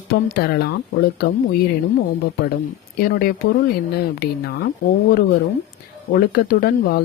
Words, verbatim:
வெப்பம் தரலாம், ஒழுக்கம் உயிரினும் ஓம்பப்படும். இதனுடைய பொருள் என்ன அப்படின்னா, ஒவ்வொருவரும் ஒழுக்கத்துடன் வாழ்